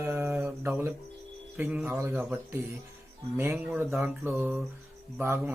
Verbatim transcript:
developing కావాలి కాబట్టి మేము కూడా దాంట్లో భాగం